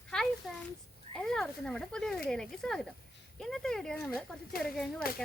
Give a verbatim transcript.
Hi friends, എല്ലാവർക്കും നമ്മുടെ പുതിയ വീഡിയോയിലേക്ക് സ്വാഗതം. ഇന്നത്തെ വീഡിയോ നമ്മൾ കുറച്ച് ചെറുകിഴങ്ങ് പറിക്കാൻ